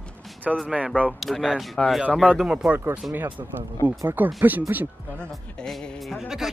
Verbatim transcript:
Tell this man, bro. This man. Alright, so I'm about to do more parkour, so let me have some fun. Ooh, parkour. Push him, push him. No, no, no. Hey.